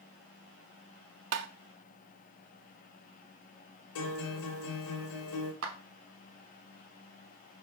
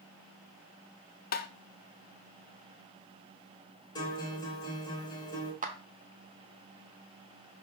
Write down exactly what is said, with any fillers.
(no speech)